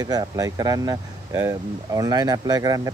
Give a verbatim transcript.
එක ඇප්ලයි කරන්න online apply කරන්න